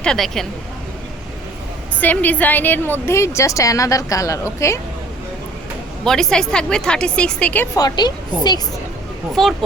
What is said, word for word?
এটা দেখেন সেম ডিজাইনের মধ্যে জাস্ট অ্যানাদার কালার। ওকে, বডি সাইজ থাকবে থার্টি সিক্স থেকে ফর্টি সিক্স ফোর।